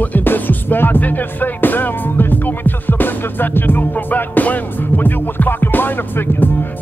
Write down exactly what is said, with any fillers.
Putting disrespect. I didn't say them. They schooled me to some niggas that you knew from back when, when you was clocking minor figures.